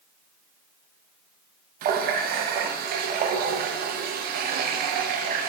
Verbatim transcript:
(no speech)